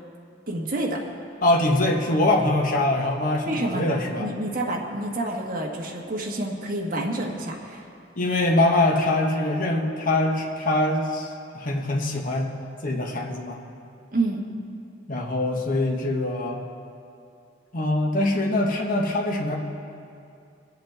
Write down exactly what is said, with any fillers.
顶罪的。啊，顶罪是我把朋友杀了，然后妈妈是顶为什么呢？罪的，是吧？你你再把你再把这个就是故事线可以完整一下。因为妈妈她这个认她她很很喜欢自己的孩子嘛，嗯，然后所以这个，啊、但是那她那她为什么要